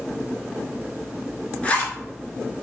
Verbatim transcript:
(no speech)